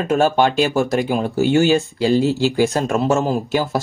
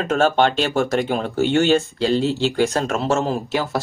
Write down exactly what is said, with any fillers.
பாட்டியை பொறுத்த வரைக்கும் உங்களுக்கு யூஎஸ் எல்இ ஈக்குவேஷன் ரொம்ப ரொம்ப முக்கியம்.